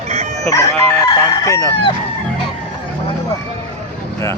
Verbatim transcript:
Ito mga pumpkin, oh. Yeah.